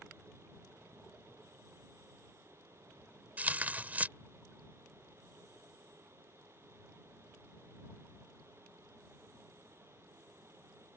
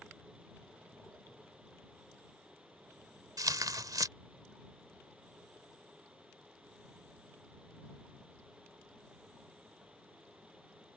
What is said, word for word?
(no speech)